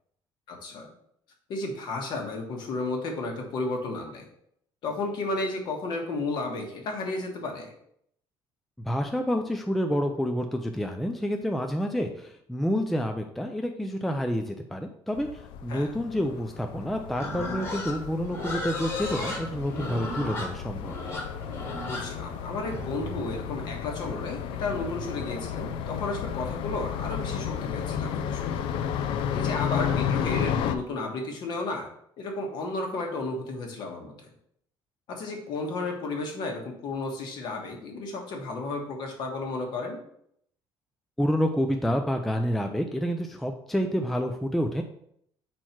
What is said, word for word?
আচ্ছা। এই যে ভাষা বা এরকম সুরের মধ্যে কোনো একটা পরিবর্তন আনলে, তখন কি মানে এই যে কখন এরকম মূল আবেগ এটা হারিয়ে যেতে পারে? ভাষা বা হচ্ছে সুরের বড় পরিবর্তন যদি আনেন সেক্ষেত্রে মাঝে মাঝে মূল যে আবেগটা এটা কিছুটা হারিয়ে যেতে পারে। তবে হ্যাঁ। নতুন যে উপস্থাপনা তার কারণেও কিন্তু পুরনো কবিতার যে চেতনা এটা নতুনভাবে তুলে ধরা সম্ভব। বুঝলাম। আমার এক বন্ধু এরকম একলা চলরে এটা নতুন সুরে গিয়েছিলেন। তখন আসলে কথাগুলো আরো বেশি শক্তি পেয়েছিলাম এটা শুনে। এই যে আবার বিদ্রোহের এরকম নতুন আবৃত্তি শুনেও না, এরকম অন্যরকম একটা অনুভূতি হয়েছিল আমার মধ্যে। আচ্ছা, যে কোন ধরনের পরিবেশনা এরকম পুরনো সৃষ্টির আবেগ এগুলি সবচেয়ে ভালোভাবে প্রকাশ পায় বলে মনে করেন? পুরনো কবিতা বা গানের আবেগ এটা কিন্তু সবচাইতে ভালো ফুটে ওঠে